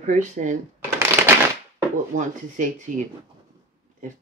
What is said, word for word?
person would want to say to you. If